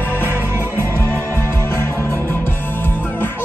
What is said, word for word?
(no speech)